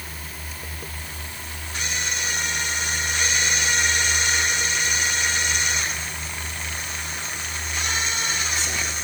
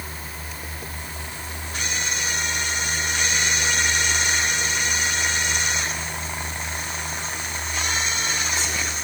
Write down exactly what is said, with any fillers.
(no speech)